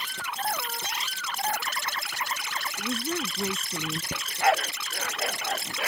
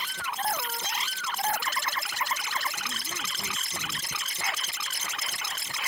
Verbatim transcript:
It was very gracefully.